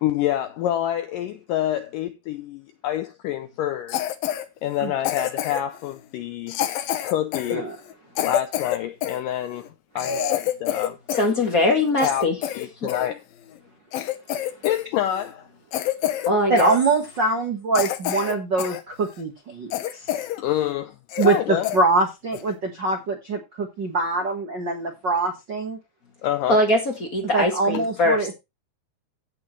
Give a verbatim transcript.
Yeah, well, I ate the ate the ice cream first, and then I had half of the cookie last night, and then I had uh, sounds very messy tonight. It's not. Well, it almost sounds like one of those cookie cakes mm, with the frosting, with the chocolate chip cookie bottom, and then the frosting. Uh-huh. Well, I guess if you eat the That's ice cream first,